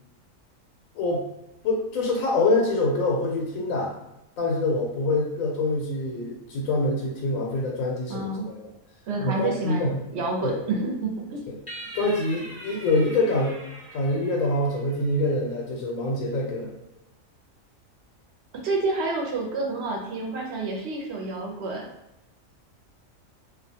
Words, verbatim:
我不就是他偶尔几首歌我会去听的，但是我不会热衷于去去专门去听王菲的专辑什么什么嗯，的。对，我还是喜欢摇滚。专辑一有一个港港音乐的话，我只会听一个人的，就是王杰的歌。最近还有首歌很好听，我忽然想也是一首摇滚，